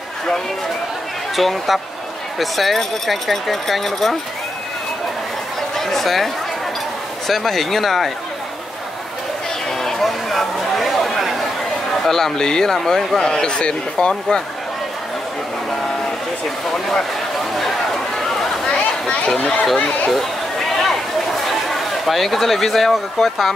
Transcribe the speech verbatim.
chuông tập phải xe cái canh canh canh canh nó có xe xe mà hình như này à, làm lý làm ơi quá cái sền cái phón quá một cỡ một cỡ một cỡ phải cái video cái coi tham